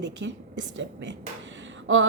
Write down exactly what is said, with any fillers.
देखें स्टेप में। और